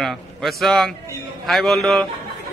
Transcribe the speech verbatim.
What's song? Hi Boldo.